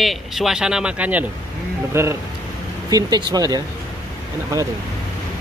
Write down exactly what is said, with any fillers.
Ini suasana makannya loh, hmm. bener-bener vintage banget ya, enak banget ya.